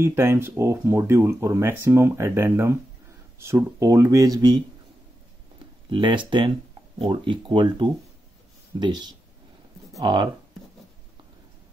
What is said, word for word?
times of module or maximum addendum should always be less than or equal to this, or